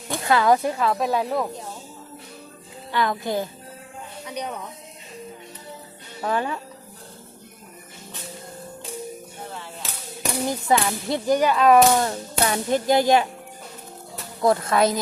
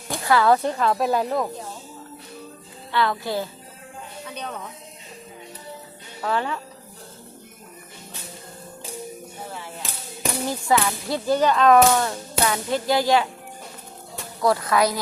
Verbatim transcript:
สีขาวสีขาวเป็นไรลูกอ่าโอเคอันเดียวเหรอพอละอะไรอ่ะมันมีสารพิษเยอะๆเอาสารพิษเยอะๆกดไข่เนี่ย